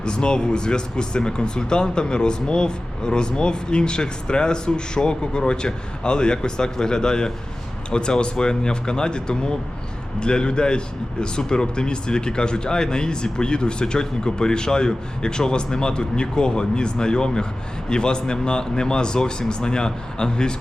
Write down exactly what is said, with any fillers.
Знову у зв'язку з цими консультантами, розмов, розмов інших, стресу, шоку, коротше. Але якось так виглядає оце освоєння в Канаді, тому для людей, супероптимістів, які кажуть, ай, на ізі, поїду, все чотненько порішаю. Якщо у вас нема тут нікого, ні знайомих, і у вас нема, нема зовсім знання англійської